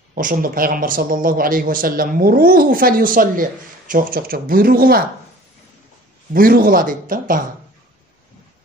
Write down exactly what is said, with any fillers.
Ошондо пайгамбар саллаллаху алейхи ва саллям муруhu фалюсалли. Чок чок чок буйругула. Буйругула дейт да дагы.